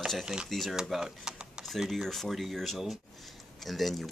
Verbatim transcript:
I think these are about thirty or forty years old, and then you